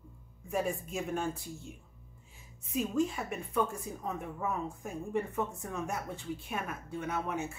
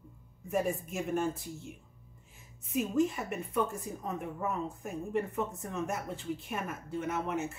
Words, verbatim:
that is given unto you. See, we have been focusing on the wrong thing. We've been focusing on that which we cannot do. And I want to